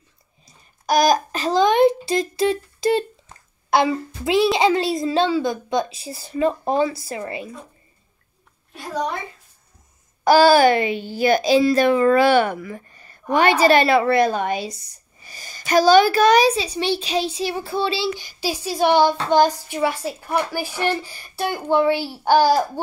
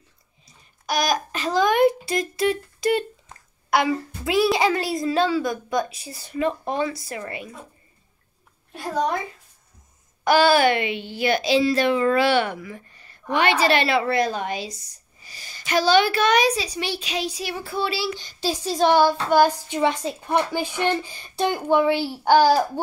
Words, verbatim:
Uh, hello? Doot, doot, doot. I'm ringing Emily's number, but she's not answering. Hello? Oh, you're in the room. Why did I not realise? Hello guys, it's me, Katie, recording. This is our first Jurassic Park mission. Don't worry, uh...